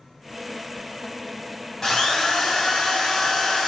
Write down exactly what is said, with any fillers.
(no speech)